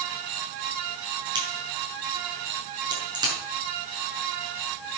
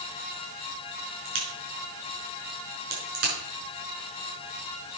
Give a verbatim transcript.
(no speech)